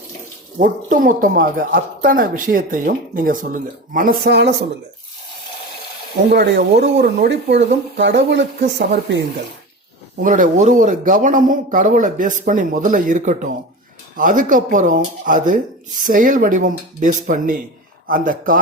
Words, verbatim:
ஒட்டுமொத்தமாக அத்தனை விஷயத்தையும் நீங்க சொல்லுங்க, மனசால சொல்லுங்க. உங்களுடைய ஒரு ஒரு நொடி பொழுதும் கடவுளுக்கு சமர்ப்பியுங்கள். உங்களுடைய ஒரு ஒரு கவனமும் கடவுளை பேஸ் பண்ணி முதல்ல இருக்கட்டும். அதுக்கப்புறம் அது செயல் வடிவம் பேஸ் பண்ணி அந்த